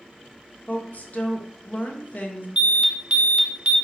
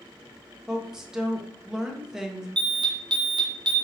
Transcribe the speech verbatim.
Folks don't learn things